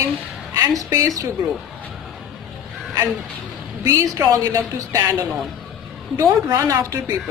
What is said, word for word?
and space to grow and be strong enough to stand alone. Don't run after people.